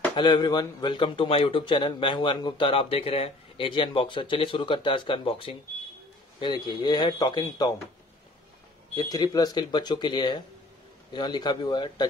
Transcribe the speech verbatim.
Hello everyone, welcome to my YouTube channel. मैं हूं अरुण गुप्ता और आप देख रहे हैं एजी अनबॉक्सर। चलिए शुरू करते हैं आज का अनबॉक्सिंग। ये देखिए, ये है टॉकिंग टॉम। ये थ्री प्लस के बच्चों के लिए है। यहाँ लिखा भी हुआ है टच